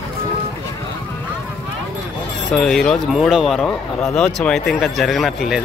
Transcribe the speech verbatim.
So ఈరోజు మూడో వారం, రథోత్సవం అయితే ఇంకా జరగనట్లేదు.